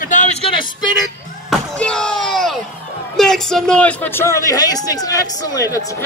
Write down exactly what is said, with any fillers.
Now he's gonna spin it. Go! Make some noise for Charlie Hastings. Excellent.